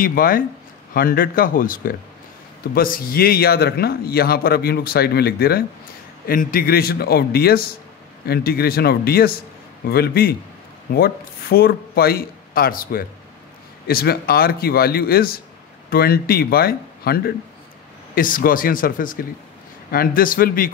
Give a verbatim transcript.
By hundred का whole square. तो बस ये याद रखना, यहाँ पर अभी हम लोग साइड में लिख दे रहे हैं, integration of D S integration of D S will be what four pi are square. इसमें आर की value is twenty by hundred इस गॉसियन सरफेस के लिए, एंड दिस विल बी